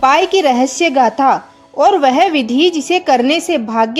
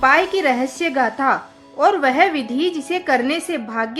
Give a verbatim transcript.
उपाय की रहस्य गाथा और वह विधि जिसे करने से भाग्य